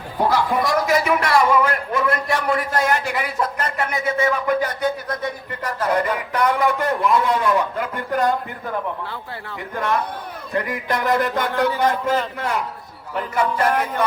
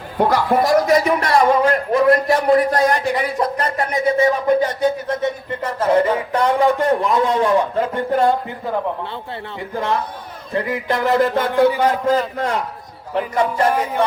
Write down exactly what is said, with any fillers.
फुका फुकारून त्याला देऊन टाका. ओरवणच्या मुलीचा या ठिकाणी सत्कार करण्यात येतोय. बापू जास्त तिचा त्यांनी स्वीकार करा. टांग लावतो. वा वा वा वा. जरा फिरत राहा फिरत राहा बाबा. फिरत राहा. सगळी टांग लावण्याचा प्रयत्न.